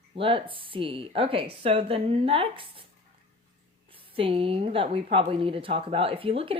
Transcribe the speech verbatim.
Let's see. Okay, so the next thing that we probably need to talk about, if you look at